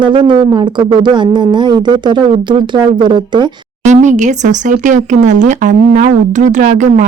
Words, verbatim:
ನೀವು ಮಾಡ್ಕೋಬಹುದು ಅನ್ನನ ಇದೇ ತರ ಉದ್ರುದ್ರಾಗಿ ಬರುತ್ತೆ. ನಿಮಗೆ ಸೊಸೈಟಿ ಅಕ್ಕಿನಲ್ಲಿ ಅನ್ನ ಉದ್ರುದ್ರಾಗೆ